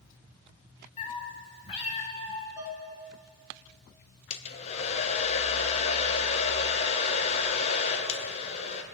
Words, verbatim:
(no speech)